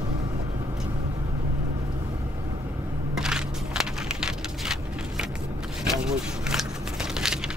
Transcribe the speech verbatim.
I was